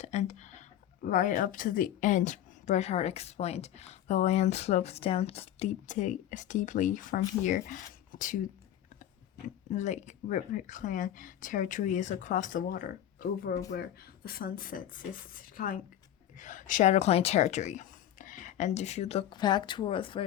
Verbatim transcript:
and right up to the end, Bret Hart explained. The land slopes down steeply, steeply from here to Lake Rip Clan territory is across the water. Over where the sun sets is Shadow Clan territory. And if you look back towards where